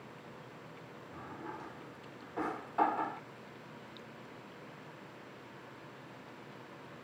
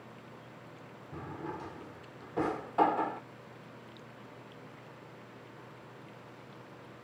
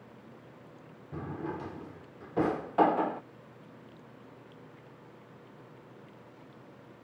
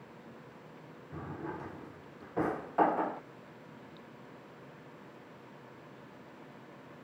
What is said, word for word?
(no speech)